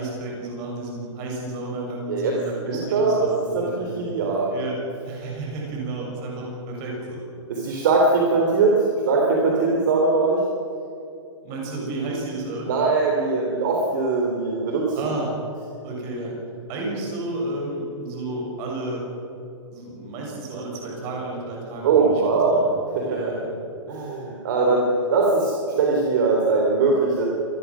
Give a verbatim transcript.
direkt so nach diesem heißen Sauna dann Ja, jetzt da im fühlst du dich Winter ist es natürlich ideal. Ja, genau, ist einfach perfekt so. Ist die stark frequentiert? Stark frequentiert die Sauna bei euch? Meinst du, wie heiß die ist, oder? Nein, wie wie oft ihr die benutzt? Ah, okay, ja. Eigentlich so ähm, so alle so meistens so alle zwei Tage, alle drei Tage, würde Oh, ich mal wow. sagen. Ja, ja. Ah, dann das ist stelle ich mir als eine mögliche